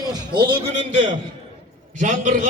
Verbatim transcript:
Ұлы күнінде жаңғырған